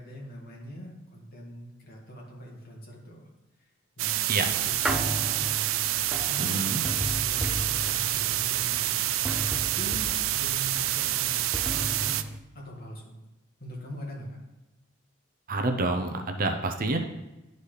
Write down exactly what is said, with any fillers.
Ada yang namanya konten kreator atau nggak influencer tuh. Iya. Atau palsu. Menurut kamu ada nggak? Ada dong, ada pastinya.